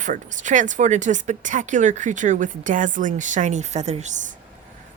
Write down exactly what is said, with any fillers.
was transported to a spectacular creature with dazzling shiny feathers.